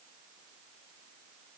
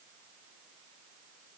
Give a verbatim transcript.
(no speech)